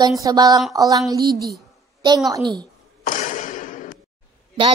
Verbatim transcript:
bukan sebarang orang lidi. Tengok ni.